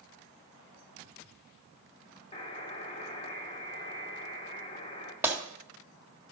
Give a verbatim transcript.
(no speech)